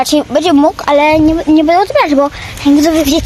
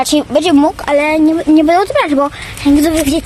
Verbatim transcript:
Czyli będzie mógł, ale nie, nie będę odbierać, bo jak widzowie wiecie,